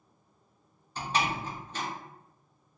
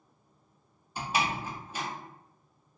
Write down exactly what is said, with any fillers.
(no speech)